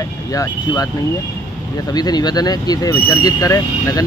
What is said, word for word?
यह अच्छी बात नहीं है। ये सभी से निवेदन है कि इसे विसर्जित करें। नगर